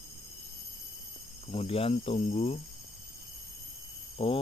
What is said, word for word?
kemudian tunggu. Oh